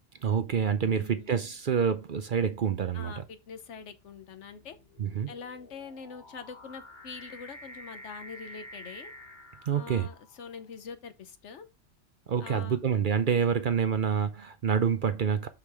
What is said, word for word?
Okay. అంటే మీరు fitness side ఆ! ఎక్కువుంటారనమాట. Fitness side ఎక్కువుంటాను. అంటే హుహు. ఎలా అంటే నేను చదువుకున్న ఫీల్డ్ గూడా కొంచెం ఆ దాని రిలేటెడే. ఓకే. ఆహ్, సో, నేను ఫిజియోథెరపిస్ట్. ఓకే. ఆహ్, అద్భుతమండి. అంటే ఎవరికన్నా ఏమన్నా నడుము పట్టిన క